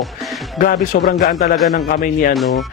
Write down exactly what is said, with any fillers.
Grabe, sobrang gaan talaga ng kamay ni ano